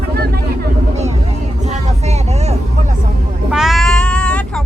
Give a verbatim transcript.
ชากาแฟเด้อคนละสองถ้วย